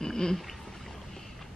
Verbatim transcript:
Mm-mm.